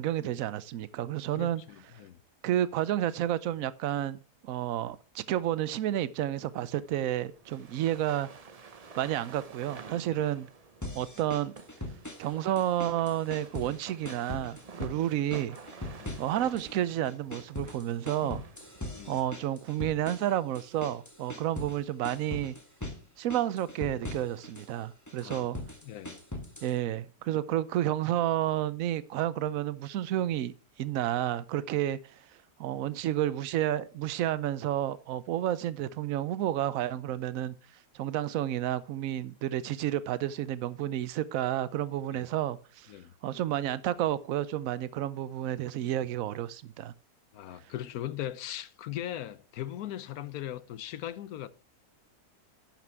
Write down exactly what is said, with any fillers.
변경이 되지 않았습니까? 그래서 저는 그 과정 자체가 좀 약간 어, 지켜보는 시민의 입장에서 봤을 때 좀 이해가 많이 안 갔고요. 사실은 어떤 경선의 그 원칙이나 그 룰이 어, 하나도 지켜지지 않는 모습을 보면서 어, 좀 국민의 한 사람으로서 어, 그런 부분이 좀 많이 실망스럽게 느껴졌습니다. 그래서 네. 예, 그래서 그, 그 경선이 과연 그러면은 무슨 소용이 있나, 그렇게 어, 원칙을 무시 무시하면서 어, 뽑아진 대통령 후보가 과연 그러면은 정당성이나 국민들의 지지를 받을 수 있는 명분이 있을까, 그런 부분에서 네. 어, 좀 많이 안타까웠고요. 좀 많이 그런 부분에 대해서 이해하기가 어려웠습니다. 아, 그렇죠. 근데 그게 대부분의 사람들의 어떤 시각인 것 같아요.